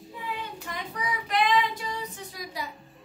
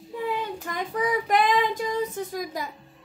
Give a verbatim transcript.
And time for a banjo, sister that.